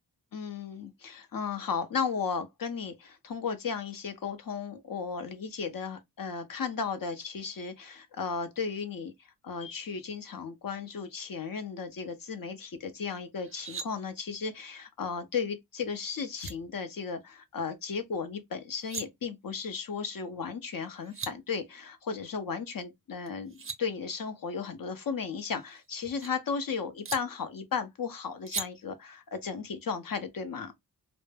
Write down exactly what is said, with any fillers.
嗯，嗯，好，那我跟你通过这样一些沟通，我理解的，呃，看到的其实，呃，对于你，呃，去经常关注前任的这个自媒体的这样一个情况呢，其实，呃，对于这个事情的这个，呃，结果，你本身也并不是说是完全很反对，或者说完全，呃，对你的生活有很多的负面影响，其实它都是有一半好一半不好的这样一个，呃，整体状态的，对吗？